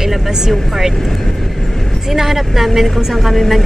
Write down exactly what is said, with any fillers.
ilabas yung card. Kasi nahanap namin kung saan kami mag